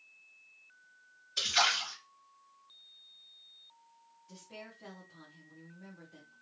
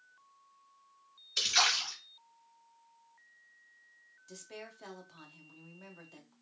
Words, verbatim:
Despair fell upon him when he remembered that